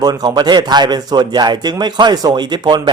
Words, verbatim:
บนของประเทศไทยเป็นส่วนใหญ่จึงไม่ค่อยส่งอิทธิพลแบบ